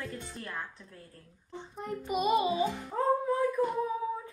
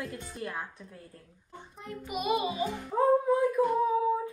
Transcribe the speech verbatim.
Like it's deactivating. My ball. Oh my god.